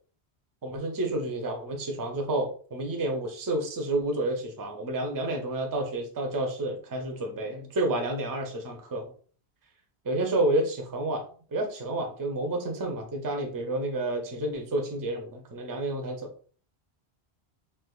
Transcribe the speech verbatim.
我们是技术学校，我们起床之后，我们一点五四四十五左右起床，我们两两点钟要到学到教室开始准备，最晚两点二十上课。有些时候我就起很晚，不要起很晚，就磨磨蹭蹭嘛，在家里，比如说那个寝室里做清洁什么的，可能两点钟才走。